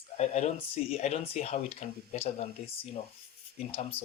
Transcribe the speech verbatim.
I, I don't see I don't see how it can be better than this, you know, in terms of